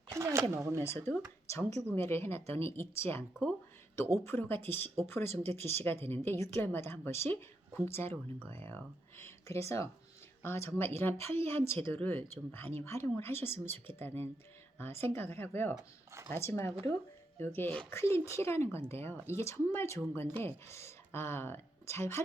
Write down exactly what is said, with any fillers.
편리하게 먹으면서도 정기 구매를 해놨더니 잊지 않고 또 오 퍼센트가 디씨, 오 퍼센트 정도 디씨가 되는데 육 개월마다 한 번씩 공짜로 오는 거예요. 그래서 아, 정말 이런 편리한 제도를 좀 많이 활용을 하셨으면 좋겠다는 아, 생각을 하고요. 마지막으로 이게 클린 티라는 건데요. 이게 정말 좋은 건데 아, 잘 활용